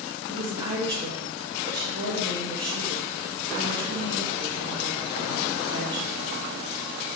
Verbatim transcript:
His eyes shone, but she wore a native shoe, and the two men became one in the flesh.